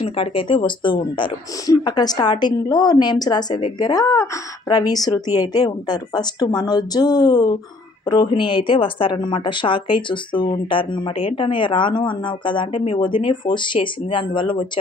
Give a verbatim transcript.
Reception కాడికి అయితే వస్తూ ఉంటారు. అక్కడ స్టార్టింగ్లో నేమ్స్ రాసే దగ్గర రవి శృతి అయితే ఉంటారు. ఫస్ట్ మనోజు రోహిణి అయితే వస్తారనమాట. షాక్ అయి చూస్తూ ఉంటారనమాట. ఏంటనే రాను అన్నావు కదా అంటే మీ వదినే ఫోర్స్ చేసింది అందువల్ల వచ్చాను